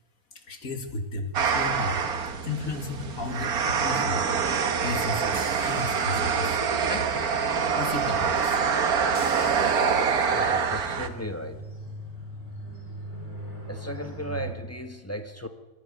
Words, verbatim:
stays with them forever, influencing how they approach life, relationships, and responsibilities. Right? What's your take on this? Absolutely right. Extracurricular activities like